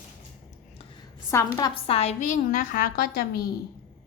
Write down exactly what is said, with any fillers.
สำหรับสายวิ่งนะคะก็จะมี